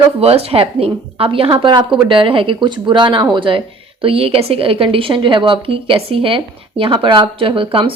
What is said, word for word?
of worst happening, अब यहाँ पर आपको डर है कि कुछ बुरा ना हो जाए, तो ये कैसे कंडीशन जो है वो आपकी कैसी है, यहाँ पर आप जो है कम